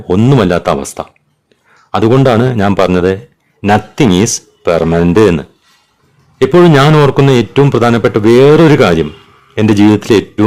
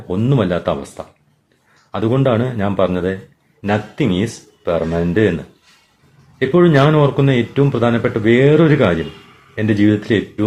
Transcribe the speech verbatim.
ഒന്നുമല്ലാത്ത അവസ്ഥ. അതുകൊണ്ടാണ് ഞാൻ പറഞ്ഞത് നത്തിങ് ഈസ് പെർമനന്റ് എന്ന്. എപ്പോഴും ഞാൻ ഓർക്കുന്ന ഏറ്റവും പ്രധാനപ്പെട്ട വേറൊരു കാര്യം, എൻ്റെ ജീവിതത്തിലെ ഏറ്റവും